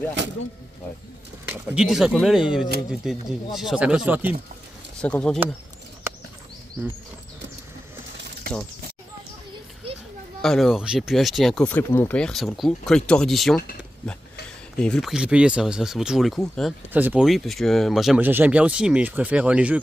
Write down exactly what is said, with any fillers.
Ouais. Dis, ça combien les, les, les, les, les cinquante centimes. cinquante centimes. Hmm. Alors, j'ai pu acheter un coffret pour mon père, ça vaut le coup. Collector Edition. Et vu le prix que j'ai payé, ça, ça, ça vaut toujours le coup. Hein. Ça c'est pour lui, parce que moi j'aime bien aussi, mais je préfère les jeux